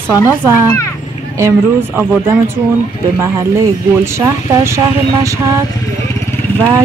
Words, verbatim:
سانازن، امروز آوردمتون به محله گلشهر در شهر مشهد و